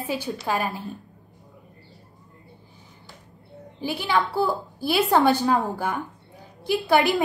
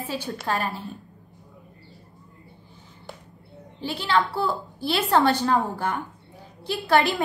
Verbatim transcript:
से छुटकारा नहीं। लेकिन आपको ये समझना होगा कि कड़ी